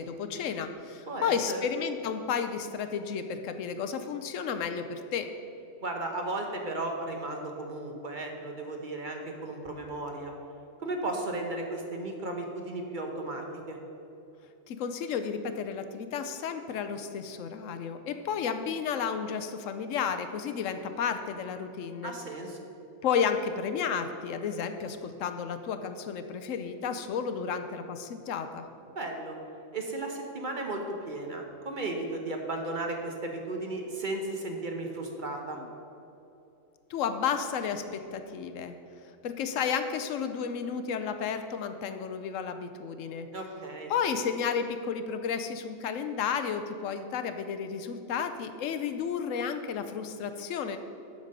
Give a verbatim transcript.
dopo cena. Può Poi essere. sperimenta un paio di strategie per capire cosa funziona meglio per te. Guarda, a volte però rimando comunque, eh, lo devo dire, anche con un promemoria. Come posso rendere queste micro abitudini più automatiche? Ti consiglio di ripetere l'attività sempre allo stesso orario e poi abbinala a un gesto familiare, così diventa parte della Ha routine. senso? Puoi anche premiarti, ad esempio ascoltando la tua canzone preferita solo durante la passeggiata. Bello. E se la settimana è molto piena, come evito di abbandonare queste abitudini senza sentirmi frustrata? Tu abbassa le aspettative, perché sai, anche solo due minuti all'aperto mantengono viva l'abitudine. Ok. Poi segnare i piccoli progressi sul calendario ti può aiutare a vedere i risultati e ridurre anche la frustrazione.